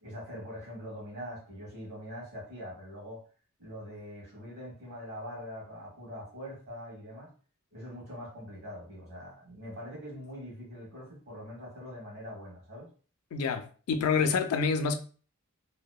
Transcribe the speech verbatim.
es hacer, por ejemplo, dominadas, que yo sí dominadas se hacía, pero luego lo de subir de encima de la barra a pura fuerza y demás, eso es mucho más complicado, tío. O sea, me parece que es muy difícil el CrossFit, por lo menos hacerlo de manera buena, ¿sabes? Ya, y progresar también es más